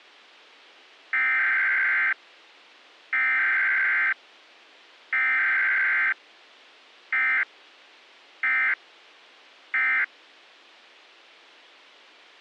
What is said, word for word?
(no speech)